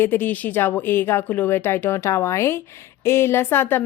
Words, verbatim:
တတိရှိကြဖို့အေးကခုလိုပဲတိုက်တွန်းထားပါတယ်။အေးလက်စသက်